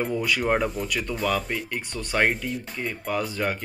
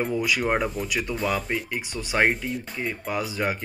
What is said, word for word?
वो ओशीवाड़ा पहुंचे तो वहाँ पे एक सोसाइटी के पास जाके